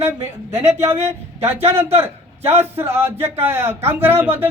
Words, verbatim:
देण्यात यावे। त्याच्यानंतर त्या जे कामगारांबद्दल